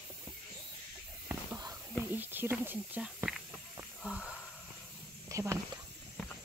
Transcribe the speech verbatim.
어, 근데 이 기름 진짜 어, 대박이다.